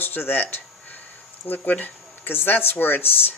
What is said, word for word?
to that liquid, because that's where it's